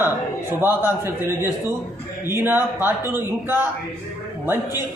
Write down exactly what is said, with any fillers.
శుభాకాంక్షలు తెలియజేస్తూ ఈయన పార్టీలో ఇంకా మంచి